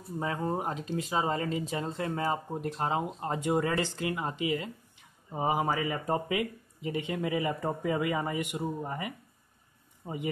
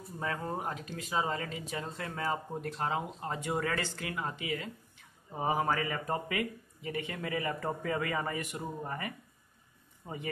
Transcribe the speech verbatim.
मैं हूं Aditya Mishra royal Indian channel से। मैं आपको दिखा रहा हूं आज जो रेड स्क्रीन आती है आ, हमारे लैपटॉप पे। ये देखिए मेरे लैपटॉप पे अभी आना ये शुरू हुआ है और ये